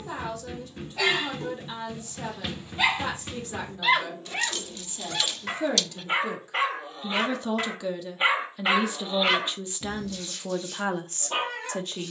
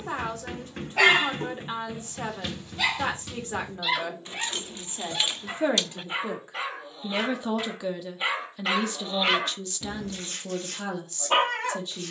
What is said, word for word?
thousand two hundred seven. That's the exact number, the king said, referring to his book. He never thought of Gerda, and least of all that she was standing before the palace, said she.